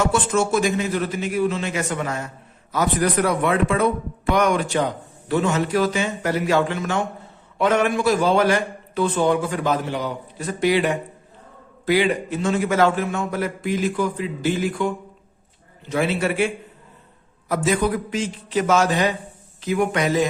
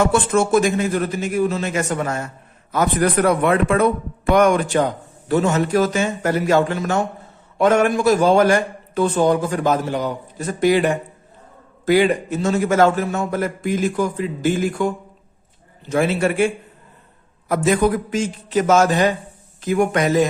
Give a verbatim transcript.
आपको स्ट्रोक को देखने की जरूरत नहीं कि उन्होंने कैसे बनाया, आप सीधे सिर्फ वर्ड पढ़ो, प और चा दोनों हल्के होते हैं, पहले इनकी आउटलाइन बनाओ, और अगर इनमें कोई वावल है तो उस वावल को फिर बाद में लगाओ। जैसे पेड़ है, पेड़, इन दोनों की पहले आउटलाइन बनाओ, पहले पी लिखो फिर डी लिखो ज्वाइनिंग करके। अब देखो कि पी के बाद है कि वो पहले है।